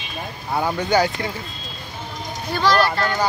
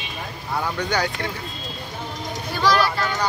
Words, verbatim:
আর আমরা যে আইসক্রিম খাই